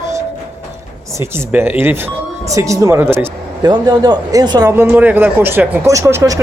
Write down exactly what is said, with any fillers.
sekiz be Elif. sekiz numaradayız. Devam devam devam. En son ablanın oraya kadar koşacaktın. Koş koş koş koş.